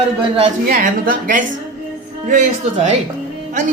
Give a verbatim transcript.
गरिरहेको छु यहाँ हेर्नु त गाइस, यो यस्तो छ है।